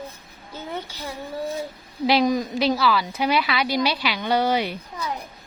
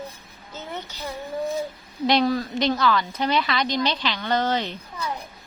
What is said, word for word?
ดินไม่แข็งเลยดินดินอ่อนใช่ไหมคะดินไม่แข็งเลยใช่